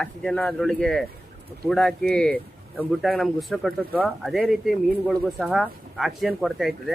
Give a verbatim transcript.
ಜಾಸ್ತಿ ಜನ ಅದರೊಳಗೆ ಕೂಡಾಕಿ ಬಿಟ್ಟಾಗ ನಮ್ಗೆ ಉಸಿರು ಕಟ್ಟುತ್ತೋ ಅದೇ ರೀತಿ ಮೀನುಗಳಿಗೂ ಸಹ ಆಕ್ಸಿಜನ್ ಕೊರತೆ ಆಯ್ತದೆ.